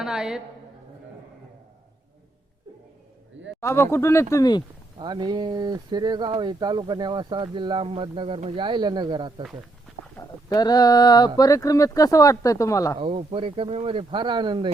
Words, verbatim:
आहेत. बाबा कुठून आहेत तुम्ही? आम्ही शिरेगाव आहे, तालुका नेवासा, जिल्हा अहमदनगर, म्हणजे आयल्यानगर. आता सर तर परिक्रमेत कसं वाटतंय तुम्हाला? हो, परिक्रमेमध्ये फार आनंद आहे.